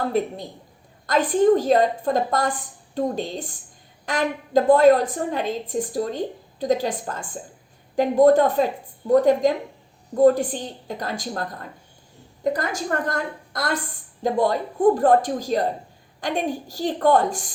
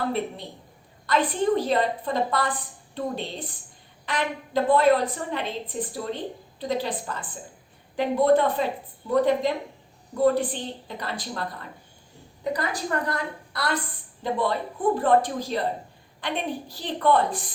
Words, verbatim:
come with me. I see you here for the past two days, and the boy also narrates his story to the trespasser. Then both of it, both of them go to see the Kanchi Magan. The Kanchi Magan asks the boy, who brought you here? And then he calls